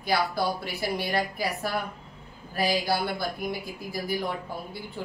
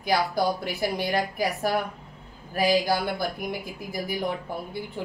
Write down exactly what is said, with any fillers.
कि after operation मेरा कैसा रहेगा, मैं वर्किंग में कितनी जल्दी लौट पाऊंगी।